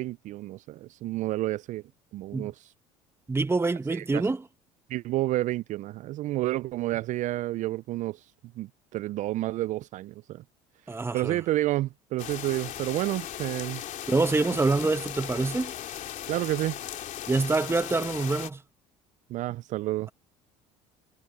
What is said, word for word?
veintiuno, o sea, es un modelo de hace como unos... ¿Vivo veintiuno? Vivo V veintiuno, ajá. Es un modelo como de hace ya, yo creo que unos tres, dos, más de dos años, o sea. Ajá. Pero sí te digo, pero sí te digo, pero bueno. Eh... Luego seguimos hablando de esto, ¿te parece? Claro que sí. Ya está, cuídate, Arno, nos vemos. Va, hasta luego.